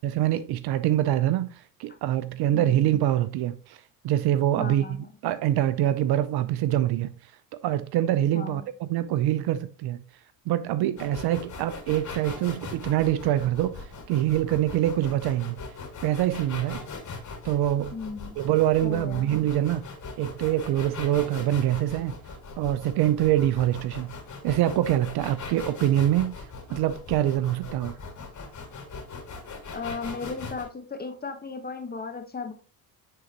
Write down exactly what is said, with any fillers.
जैसे मैंने स्टार्टिंग बताया था ना कि अर्थ के अंदर हीलिंग पावर होती है। जैसे वो हाँ अभी हाँ अंटार्कटिका की बर्फ वापस से जम रही है, तो अर्थ के अंदर हीलिंग पावर है, हाँ। वो अपने आप को हील कर सकती है। बट अभी ऐसा है कि आप एक साइड से उसको इतना डिस्ट्रॉय कर दो कि हील करने के लिए कुछ बचा ही नहीं। वैसा ही सीन हो रहा है। तो हम्म, ग्लोबल वार्मिंग का तो मेन रीजन ना, एक तो ये क्लोरोफ्लोरोकार्बन गैसेस हैं, और सेकेंड तो ये डिफॉरेस्टेशन। ऐसे आपको क्या लगता है, आपके ओपिनियन में मतलब क्या रीजन हो सकता है और? अ, मेरे हिसाब से तो एक तो आपने ये पॉइंट बहुत अच्छा